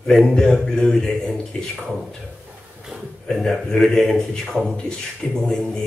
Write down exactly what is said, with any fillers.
Wenn der Blöde endlich kommt, wenn der Blöde endlich kommt, ist Stimmung im Nebel.